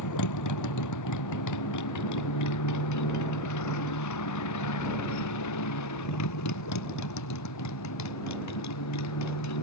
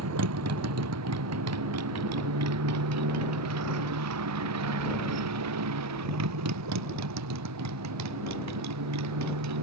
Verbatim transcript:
(no speech)